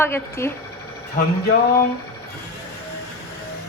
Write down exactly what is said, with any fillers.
스파게티. 변경.